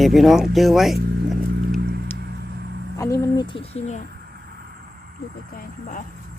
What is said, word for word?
พี่น้องจื้อไว้อันนี้มันมีทีทีเนี่ยดูไกลๆบ่า